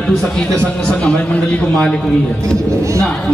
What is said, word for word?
सखी के संग संग हमारी मंडली को मालिक भी है ना।